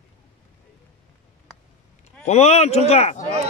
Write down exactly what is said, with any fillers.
Come on, Chungka!